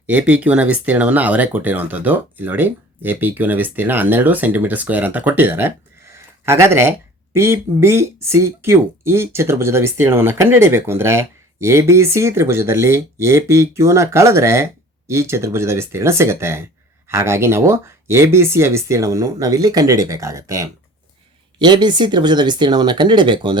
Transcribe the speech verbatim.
A P ಕ್ಯೂನ ವಿಸ್ತೀರ್ಣವನ್ನು ಅವರೇ ಕೊಟ್ಟಿರುವಂಥದ್ದು. ಇಲ್ಲಿ ನೋಡಿ, ಎ ಪಿ ಕ್ಯೂನ ವಿಸ್ತೀರ್ಣ ಹನ್ನೆರಡು ಸೆಂಟಿಮೀಟರ್ ಸ್ಕ್ವೇರ್ ಅಂತ ಕೊಟ್ಟಿದ್ದಾರೆ. ಹಾಗಾದರೆ ಪಿ ಬಿ ಸಿ ಕ್ಯೂ ಈ ಚತುರ್ಭುಜದ ವಿಸ್ತೀರ್ಣವನ್ನು ಕಂಡುಹಿಡಿಯಬೇಕು ಅಂದರೆ A B C ತ್ರಿಭುಜದಲ್ಲಿ A P ಕ್ಯೂನ ಕಳೆದ್ರೆ ಈ ಚತುರ್ಭುಜದ ವಿಸ್ತೀರ್ಣ ಸಿಗುತ್ತೆ. ಹಾಗಾಗಿ ನಾವು ಎ ಬಿ ಸಿಯ ವಿಸ್ತೀರ್ಣವನ್ನು ನಾವಿಲ್ಲಿ ಕಂಡುಹಿಡಿಯಬೇಕಾಗತ್ತೆ. ಎ ಬಿ ಸಿ ತ್ರಿಭುಜದ ವಿಸ್ತೀರ್ಣವನ್ನು ಕಂಡುಹಿಡಿಯಬೇಕು ಅಂದರೆ